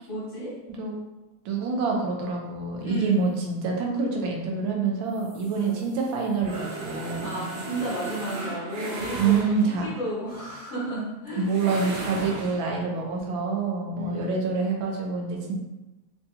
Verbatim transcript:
또 누군가가 그러더라고. 이게 뭐 음. 진짜 탐 크루즈가 인터뷰를 하면서 이번에 음. 진짜 파이널이라고. 아 진짜 마지막이라고? 이거 음 자 듣기도 몰라. 자기도 나이를 먹어서 뭐 음. 요래저래 해 가지고 근데 진